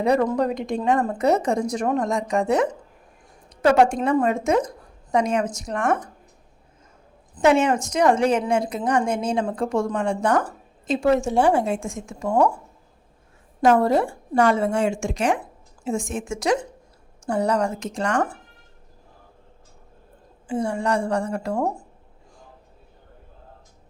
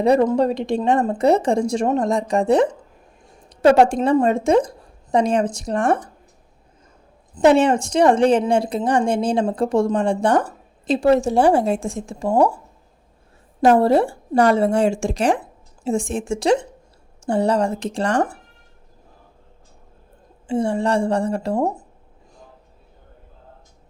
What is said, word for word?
ரொம்ப விட்டுட்டிங்கன்னா நமக்கு கரிஞ்சிரும், நல்லா இருக்காது. இப்போ பார்த்திங்கன்னா நம்ம எடுத்து தனியாக வச்சுக்கலாம். தனியாக வச்சுட்டு அதில் எண்ணெய் இருக்குங்க, அந்த எண்ணெய் நமக்கு போதுமானது தான். இப்போ இதில் வெங்காயத்தை சேர்த்துப்போம். நான் ஒரு நாலு வெங்காயம் எடுத்திருக்கேன். இதை சேர்த்துட்டு நல்லா வதக்கிக்கலாம். இது நல்லா அது வதங்கட்டும்.